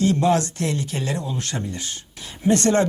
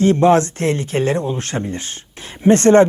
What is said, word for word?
ciddi bazı tehlikeleri oluşabilir. Mesela